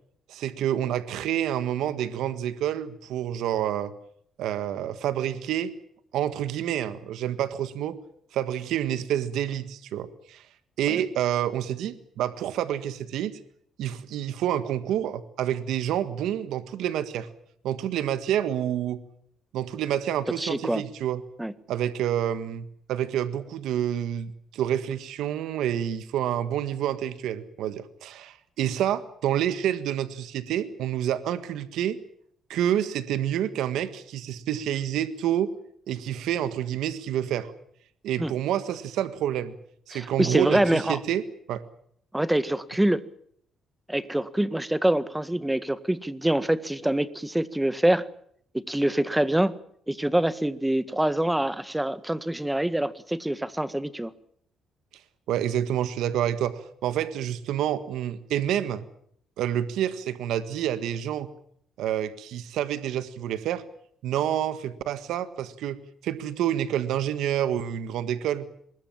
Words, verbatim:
C'est qu'on a créé à un moment des grandes écoles pour genre euh, euh, fabriquer, entre guillemets, hein, j'aime pas trop ce mot, fabriquer une espèce d'élite, tu vois. Et euh, on s'est dit, bah, pour fabriquer cette élite, il, f- il faut un concours avec des gens bons dans toutes les matières. Dans toutes les matières ou dans toutes les matières un peu Touchy, quoi. scientifiques, tu vois. Ouais. Avec, euh, avec euh, beaucoup de, de réflexion et il faut un bon niveau intellectuel, on va dire. Et ça, dans l'échelle de notre société, on nous a inculqué que c'était mieux qu'un mec qui s'est spécialisé tôt et qui fait, entre guillemets, ce qu'il veut faire. Et Hmm. pour moi, ça, c'est ça le problème. C'est qu'en Oui, c'est gros, vrai, notre mais en, société... Ouais. en fait, avec le recul, avec le recul, moi je suis d'accord dans le principe, mais avec le recul, tu te dis en fait, c'est juste un mec qui sait ce qu'il veut faire et qui le fait très bien et qui veut pas passer des trois ans à, à faire plein de trucs généralistes alors qu'il sait qu'il veut faire ça dans sa vie, tu vois. Ouais, exactement, je suis d'accord avec toi. Mais en fait, justement, on- et même, euh, le pire, c'est qu'on a dit à des gens euh, qui savaient déjà ce qu'ils voulaient faire, non, fais pas ça parce que fais plutôt une école d'ingénieur ou une grande école.